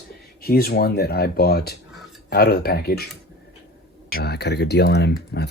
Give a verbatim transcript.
He's one that I bought out of the package. Uh, I got a good deal on him. I